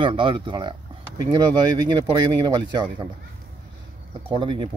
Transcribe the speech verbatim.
ഉണ്ട്, അതെടുത്ത് കളയാം. അപ്പം ഇങ്ങനെ ഇതിങ്ങനെ പുറകെ നിന്ന് ഇങ്ങനെ വലിച്ചാൽ മതി. കണ്ടോ, കുടലിങ്ങനെ